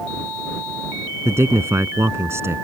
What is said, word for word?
The dignified walking stick.